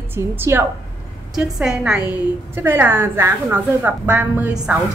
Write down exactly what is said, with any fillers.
chín triệu. Chiếc xe này trước đây là giá của nó rơi vào ba mươi sáu